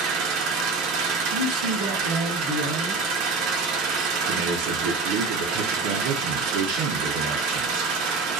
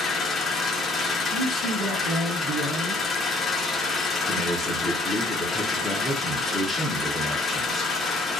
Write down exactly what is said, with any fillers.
Did you see that man beyond? The mayor said quickly that the pictograph had come to a chamber of elections.